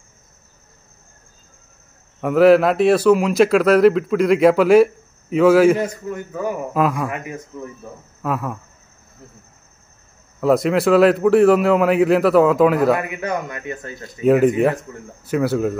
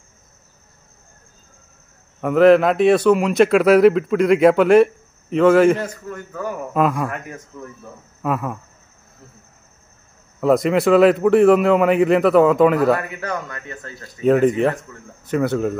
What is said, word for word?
ಅಂದರೆ ನಾಟಿ ಹಸು ಮುಂಚೆ ಕಟ್ತಾ ಇದ್ರಿ, ಬಿಟ್ಬಿಟ್ಟಿದ್ರಿ ಗ್ಯಾಪಲ್ಲಿ? ಇವಾಗ ಹಾಂ ಹಾಂ ಹಾಂ ಹಾಂ ಅಲ್ಲ, ಸೀಮೆಸುಗಳೆಲ್ಲ ಇಟ್ಬಿಟ್ಟು ಇದೊಂದು ಮನೆಗಿರಲಿ ಅಂತ ತೊಗೊಂಡಿದ್ದೀರಾ? ಎರಡು ಇದೆಯಾ? ಸೀಮೆಸುಗಳೆಲ್ಲ